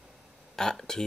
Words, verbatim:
อธิ